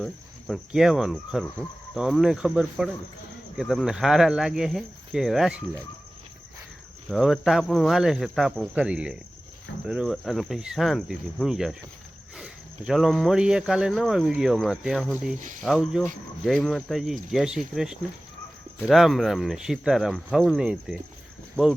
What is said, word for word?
પણ કહેવાનું ખરું હું તો અમને ખબર પડે ને કે તમને સારા લાગે છે કે રાશી લાગે. તો હવે તાપણું હાલે છે, તાપણું કરી લે બરાબર, અને પછી શાંતિથી સુઈ જશું. ચલો મળીએ કાલે નવા વિડીયોમાં. ત્યાં સુધી આવજો. જય માતાજી, જય શ્રી કૃષ્ણ, રામ રામ ને સીતારામ. હવને તે બહુ